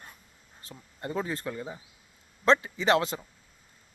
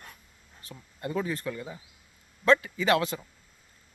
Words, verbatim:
So అది కూడా చూసుకోవాలి కదా. బట్ ఇది అవసరం.